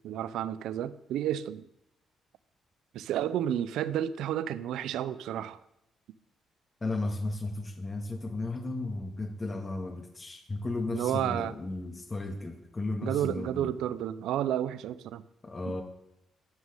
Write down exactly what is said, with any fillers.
بعرف اعمل كذا، ودي قشطه. بس الالبوم اللي فات ده اللي بتاعه ده كان وحش قوي بصراحه. انا ما ما سمعتوش ده، يعني سمعت اغنيه واحده وبجد لا ما ما قدرتش، كله اللي بنفس هو ال- الستايل كده، كله بنفس جدول جدول ال... الضرب ده، اه لا وحش قوي بصراحه. اه